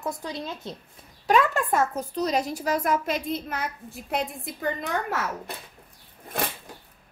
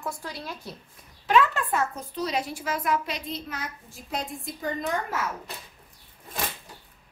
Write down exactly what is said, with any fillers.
costurinha aqui. Pra passar a costura, a gente vai usar o pé de, de pé de zíper normal.